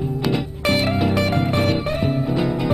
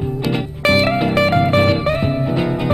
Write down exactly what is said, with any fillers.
(no speech)